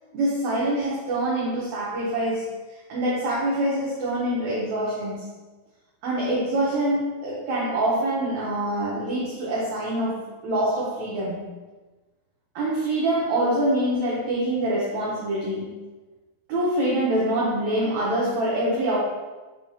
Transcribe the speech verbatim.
This silence has turned into sacrifice, and that sacrifice has turned into exhaustions. And exhaustion uh, can often uh, leads to a sign of loss of freedom. And freedom also means like taking the responsibility. True freedom does not blame others for every